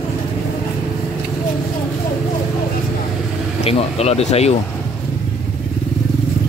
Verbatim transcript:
Tengok kalau ada sayur.